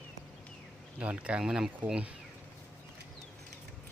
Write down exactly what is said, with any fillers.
ดอนกลางแม่น้ำโขง